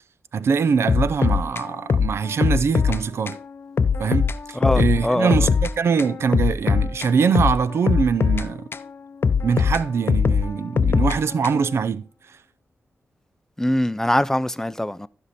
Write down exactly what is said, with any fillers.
هتلاقي ان اغلبها مع مع هشام نزيه كموسيقار، فاهم؟ اه إيه، اه هنا اه الموسيقى كانوا كانوا جاي يعني شاريينها على طول من من حد يعني من, من من واحد اسمه عمرو اسماعيل. امم انا عارف عمرو اسماعيل طبعا اه